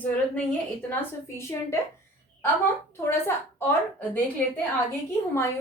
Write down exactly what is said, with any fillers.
जरूरत नहीं है, इतना सफिशिएंट है। अब हम थोड़ा सा और देख लेते हैं आगे की हुमायूं